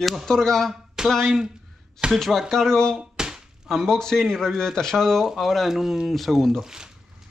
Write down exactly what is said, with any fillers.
Diego Astorga, Klein, switchback cargo, unboxing y review detallado ahora en un segundo.